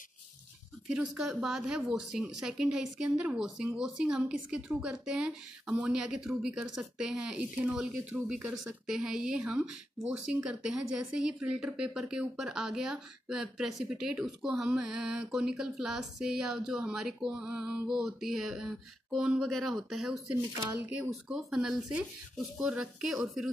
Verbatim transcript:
फिर उसका बाद है वॉशिंग, सेकंड है इसके अंदर वॉशिंग। वॉशिंग हम किसके थ्रू करते हैं, अमोनिया के थ्रू भी कर सकते हैं, इथेनॉल के थ्रू भी कर सकते हैं, ये हम वॉशिंग करते हैं। जैसे ही फिल्टर पेपर के ऊपर आ गया प्रेसिपिटेट, उसको हम कोनिकल फ्लास्क से या जो हमारी को वो होती है कोन वगैरह होता है उससे निकाल के उसको फनल से उसको रख के और फिर